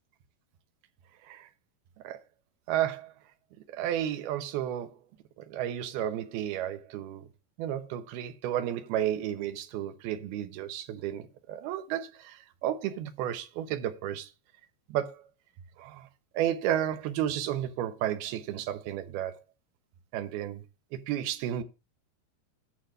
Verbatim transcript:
Uh, I also I use the Meet A I to you know to create to animate my image to create videos and then uh, oh that's I'll keep it the first I'll keep the first but it uh, produces only for five seconds something like that and then if you extend